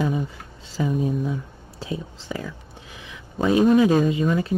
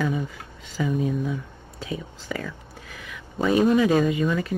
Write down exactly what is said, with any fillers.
kind of sewn in the tails there. What you want to do is you want to